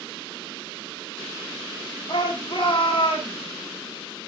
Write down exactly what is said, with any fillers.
Have fun!